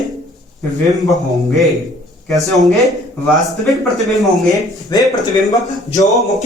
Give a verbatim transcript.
प्रतिबिंब होंगे। कैसे होंगे? वास्तविक प्रतिबिंब होंगे वे प्रतिबिंब जो